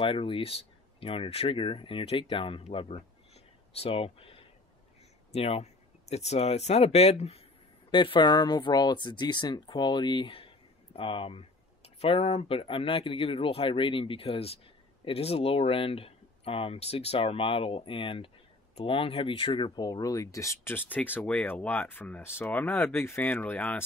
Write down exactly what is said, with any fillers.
slide release, you know, on your trigger and your takedown lever. So, you know, it's uh, it's not a bad bad firearm overall. It's a decent quality um, firearm, but I'm not going to give it a real high rating because it is a lower end um, Sig Sauer model, and the long heavy trigger pull really just just takes away a lot from this. So I'm not a big fan, really, honestly.